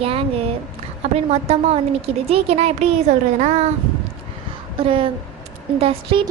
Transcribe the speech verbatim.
Gang அப்படின்னு மொத்தமாக வந்து நிற்கிது. ஜேகேனா எப்படி சொல்கிறதுனா, ஒரு இந்த ஸ்ட்ரீட்